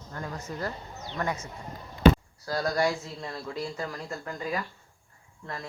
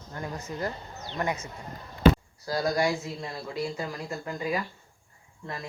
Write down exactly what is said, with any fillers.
ನನಗೆ ಬಸ್ ಈಗ ಮನ್ಯಾಗ ಸಿಗ್ತಾನೆ. ಸೊ ಹಲೋ ಗಾಯ್ಸ್, ಈಗ ನಾನು ಗುಡಿ ಅಂತ ಮನೆ ತಲುಪನ್ರಿ. ಈಗ ನಾನು